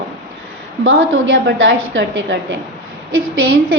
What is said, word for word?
बहुत हो गया बर्दाश्त करते करते। इस पेन से